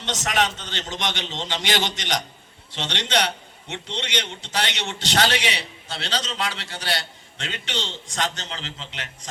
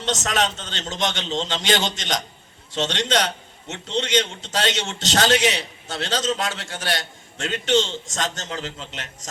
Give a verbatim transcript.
ಸ್ಥಳ ಅಂತಂದ್ರೆ ಮುಳಬಾಗಲ್ಲು ನಮಗೆ ಗೊತ್ತಿಲ್ಲ. ಸೊ ಅದರಿಂದ ಹುಟ್ಟೂರಿಗೆ, ಹುಟ್ಟು ತಾಯಿಗೆ, ಹುಟ್ಟು ಶಾಲೆಗೆ ತಾವೇನಾದ್ರೂ ಮಾಡ್ಬೇಕಂದ್ರೆ ದಯವಿಟ್ಟು ಸಾಧನೆ ಮಾಡ್ಬೇಕು ಮಕ್ಕಳೇ.